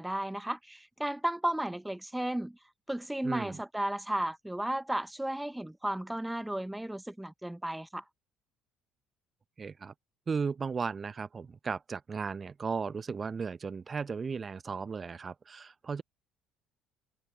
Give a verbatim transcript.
ได้นะคะการตั้งเป้าหมายเล็กๆเช่นฝึกซีนใหม่อืมสัปดาห์ละฉากหรือว่าจะช่วยให้เห็นความก้าวหน้าโดยไม่รู้สึกหนักเกินไปค่ะ โอเคครับคือบางวันนะครับผมกลับจากงานเนี่ยก็รู้สึกว่าเหนื่อยจนแทบจะไม่มีแรงซ้อมเลยอะครับพอ